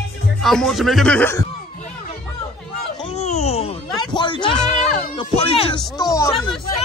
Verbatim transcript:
I want to make it in. Hold on. The party just, the party just started.